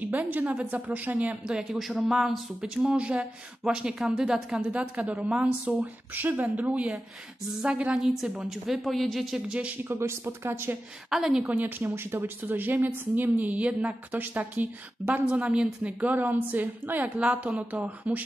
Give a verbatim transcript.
i będzie nawet zaproszenie do jakiegoś romansu. Być może właśnie kandydat, kandydatka do romansu przywędruje z zagranicy, bądź wy pojedziecie gdzieś i kogoś spotkacie, ale niekoniecznie musi to być cudzoziemiec, niemniej jednak ktoś taki bardzo namiętny, gorący, no jak lato, no to musi